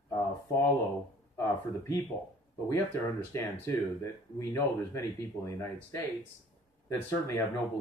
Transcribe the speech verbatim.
uh, follow uh, for the people. But we have to understand, too, that we know there's many people in the United States that certainly have no belief